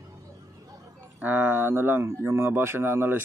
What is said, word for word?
uh, ano lang, yung mga basyo na analyze